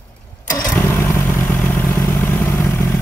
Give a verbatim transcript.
(no speech)